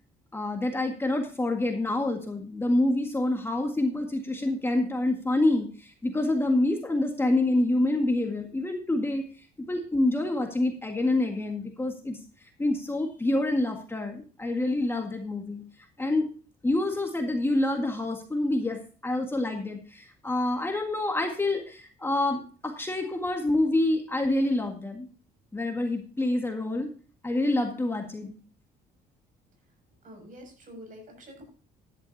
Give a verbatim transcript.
uh, that I cannot forget now. Also, the movie shown how simple situation can turn funny because of the misunderstanding in human behavior. Even today, people enjoy watching it again and again because it's been so pure and laughter. I really love that movie. And you also said that you love the Houseful movie. Yes, I also liked it. Uh, I don't know. I feel uh, Akshay Kumar's movie. I really love them. Wherever he plays a role, I really love to watch it. Oh, yes, true. Like Akshay Kumar